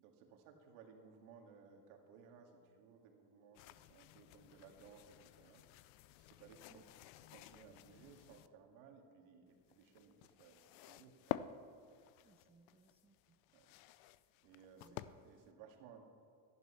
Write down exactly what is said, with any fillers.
Donc c'est pour ça que tu vois les mouvements de capoeira, c'est toujours des mouvements comme de la danse, et cetera. Il fallait qu'on un milieu sans se faire mal, et puis les, les chaînes ne se passent. Et, euh, et c'est vachement